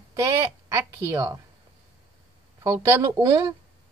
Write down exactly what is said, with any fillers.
até aqui, ó. Faltando um